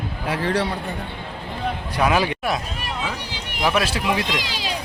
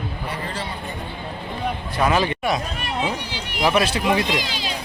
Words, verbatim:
Video ಮಾಡ್ತಾ ಚಾನಲ್ಗೆ ವ್ಯಾಪಾರ ಎಷ್ಟಕ್ಕೆ ಮುಗೀತು ರೀ?